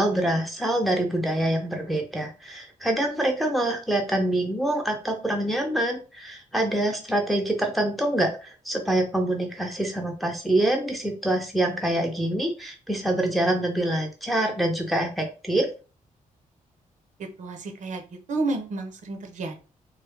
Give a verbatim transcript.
berasal dari budaya yang berbeda. Kadang mereka malah kelihatan bingung atau kurang nyaman. Ada strategi tertentu nggak supaya komunikasi sama pasien di situasi yang kayak gini bisa berjalan lebih lancar dan juga efektif? Situasi kayak gitu memang sering terjadi.